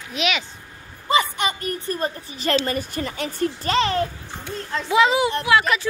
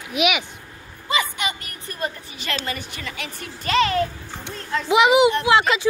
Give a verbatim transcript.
Yes. What's up, YouTube? Welcome to J Money's channel, and today we are. Welcome to